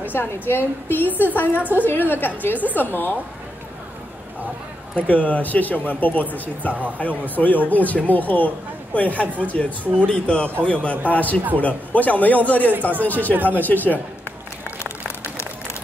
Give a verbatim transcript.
讲一下你今天第一次参加车行日的感觉是什么？好，那个谢谢我们波波执行长哈，还有我们所有幕前幕后为汉服节出力的朋友们，大家辛苦了。我想我们用热烈的掌声谢谢他们，谢谢。